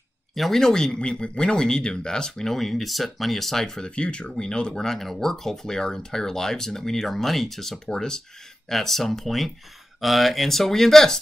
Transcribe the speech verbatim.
You know, we know we, we, we know we need to invest. We know we need to set money aside for the future. We know that we're not going to work, hopefully, our entire lives, and that we need our money to support us at some point. Uh, and so we invest.